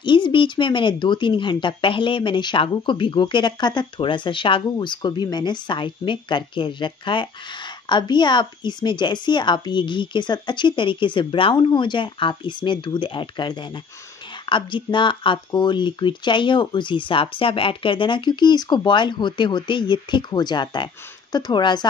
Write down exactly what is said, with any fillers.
इस बीच में मैंने दो तीन घंटा पहले मैंने सागू को भिगो के रखा था, थोड़ा सा सागू, उसको भी मैंने साइड में करके रखा है। अभी आप इसमें जैसे आप ये घी के साथ अच्छी तरीके से ब्राउन हो जाए, आप इसमें दूध ऐड कर देना। अब जितना आपको लिक्विड चाहिए हो उस हिसाब से आप ऐड कर देना, क्योंकि इसको बॉयल होते होते ये थिक हो जाता है, तो थोड़ा सा